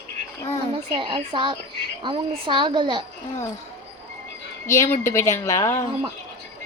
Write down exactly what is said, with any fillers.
ஆனால் சா அவங்க சாகலை. கேம் விட்டு போயிட்டாங்களா? ஆமாம்.